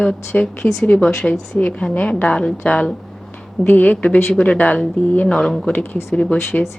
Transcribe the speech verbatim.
হচ্ছে খিচুড়ি বসাইছি, এখানে ডাল চাল দিয়ে একটু বেশি করে ডাল দিয়ে নরম করে খিচুড়ি বসিয়েছি।